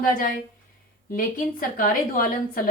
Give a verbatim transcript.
जाए, लेकिन सरकार दो आलम